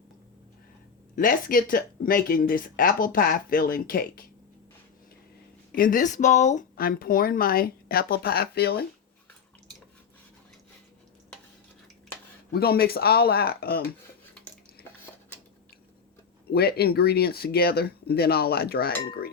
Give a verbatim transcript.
Let's get to making this apple pie filling cake. In this bowl, I'm pouring my apple pie filling. We're going to mix all our um, wet ingredients together, and then all our dry ingredients.